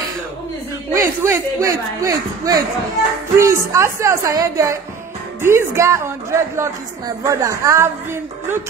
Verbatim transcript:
Wait, wait, wait, wait, wait. Please, ourselves, I heard that this guy on dreadlock is my brother. I've been looking.